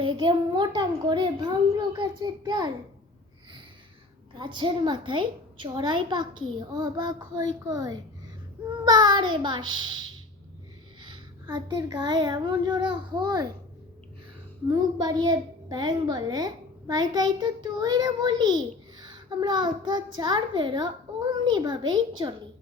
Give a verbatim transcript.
রেগে মোটাম করে ভাঙলো গাছের ডাল। গাছের মাথায় চড়াই পাখি অবাক হয়ে কয়, বারে বাস। হাতের গায়ে এমন জোড়া হয়। মুখ বাড়িয়ে ব্যাঙ বলে, ভাই তাই তো তুই রে বলি, আমরা অত্যাচার বেড়া অমনি ভাবেই চলি।